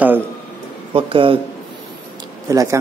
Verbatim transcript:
từ Walker. Đây là căn